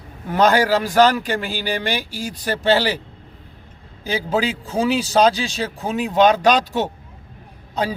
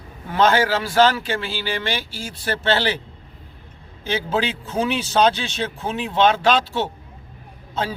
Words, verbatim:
माह रमज़ान के महीने में ईद से पहले एक बड़ी खूनी साजिश, एक खूनी वारदात को